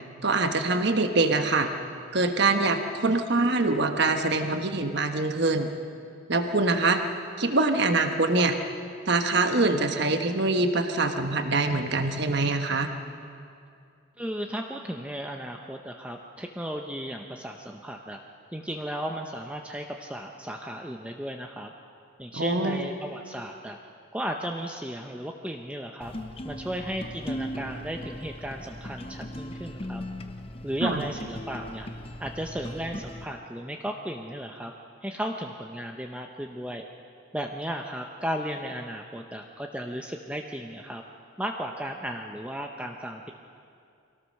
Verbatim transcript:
ก็อาจจะทำให้เด็กๆอะค่ะเกิดการอยากค้นคว้าหรือว่ากล้ารแสดงความคิดเห็นมากยิ่งขึ้นแล้วคุณนะคะคิดว่าในอนาคตเนี่ยสาขาอื่นจะใช้เทคโนโลยีประสาทสัมผัสได้เหมือนกันใช่ไหมอะคะคือถ้าพูดถึงในอนาคตอะครับเทคโนโลยีอย่างประสาทสัมผัสอะจริงๆแล้วมันสามารถใช้กับสาสาขาอื่นได้ด้วยนะครับอย่างอ๋อเช่นในประวัติศาสตร์อะก็อาจจะมีเสียงหรือว่ากลิ่นนี่แหละครับมาช่วยให้จินตนาการได้ถึงเหตุการณ์สำคัญชัดยิ่งขึ้นครับหรืออย่างในค่ะศิลปะเนี่ยอาจจะเสริมแรงสัมผัสหรือไม่ก็กลิ่นนี่แหละครับให้เข้าถึงผลงานได้มากขึ้นด้วยแบบเนี้ยครับการเรียนในอนาคตอะก็จะรู้สึกได้จริงอะครับมากกว่าการอ่านหรือว่าการฟัง